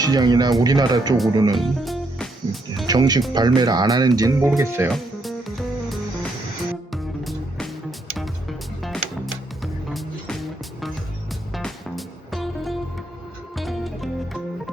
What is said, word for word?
시장이나 우리나라 쪽으로는 정식 발매를 안 하는지는 모르겠어요.